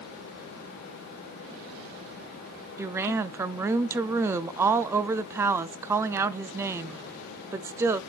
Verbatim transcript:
He ran from room to room all over the palace, calling out his name, but still